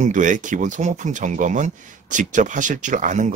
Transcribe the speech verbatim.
정도의 기본 소모품 점검은 직접 하실 줄 아는